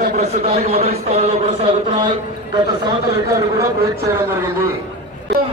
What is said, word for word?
ప్రస్తుతానికి మొదటి స్థానంలో కొనసాగుతున్నాయి. గత సంవత్సరం రికార్డు కూడా బ్రేక్ చేయడం జరిగింది.